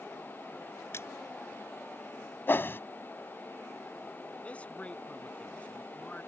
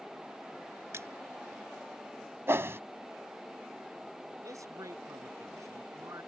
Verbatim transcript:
This great publication marks